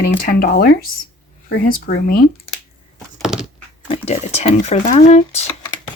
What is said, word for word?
getting ten dollars for his grooming. I did a ten for that.